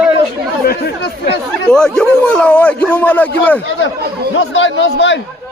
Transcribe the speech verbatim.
Oh, give him a give him a give him. Nos vai, nos vai.